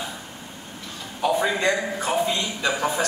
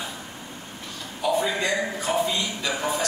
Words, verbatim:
offering them coffee. The professor